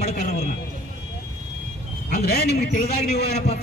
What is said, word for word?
ಪಡ್ಕರವ್ರನ್ನ. ಅಂದ್ರೆ ನಿಮ್ಗೆ ತಿಳಿದಾಗ ನೀವು ಏನಪ್ಪ